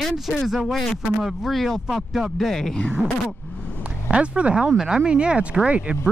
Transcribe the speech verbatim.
inches away from a real fucked up day. As for the helmet, I mean, yeah, it's great. It